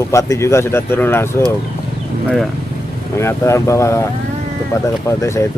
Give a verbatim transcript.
Bupati juga sudah turun langsung, oh, iya. mengatakan bahwa kepada kepala desa itu